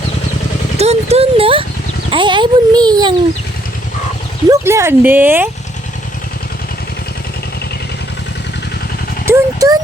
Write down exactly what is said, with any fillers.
ตื่นตื่นเนอะไอ้ไอ้บุญมียังลุกแล้วอันเด้ตื่นตื่น